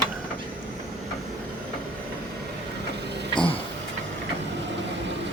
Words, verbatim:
(no speech)